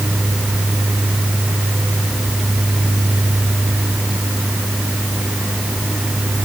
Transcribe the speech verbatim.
(no speech)